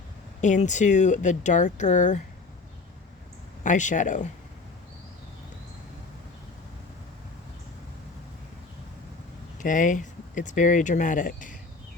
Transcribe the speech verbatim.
into the darker eyeshadow. Okay, it's very dramatic.